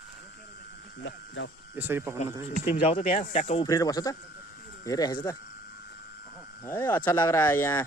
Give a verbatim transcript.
ल जाऊ यसरी पकाउनु त तिमी जाऊ त त्यहाँ ट्याक्क उफ्रेर बस त हेरिरहेछ त है अच्छा लग रहा है यहाँ